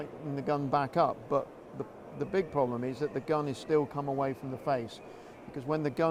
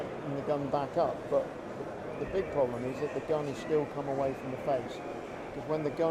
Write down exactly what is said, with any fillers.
and the gun back up, but the, the big problem is that the gun is still come away from the face, because when the gun